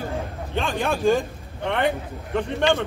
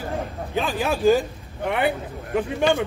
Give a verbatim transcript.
Y'all, y'all good. All right? Just remember.